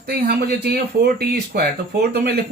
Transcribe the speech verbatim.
यहाँ मुझे चाहिए फोर टी स्क्वायर, तो फोर तो मैं